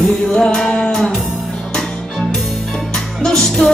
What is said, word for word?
Ну что